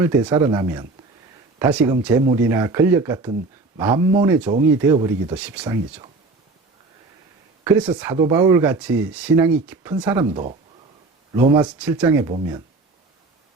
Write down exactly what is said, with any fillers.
되살아나면 다시금 재물이나 권력 같은 만몬의 종이 되어버리기도 십상이죠. 그래서 사도 바울같이 신앙이 깊은 사람도 로마서 칠 장에 보면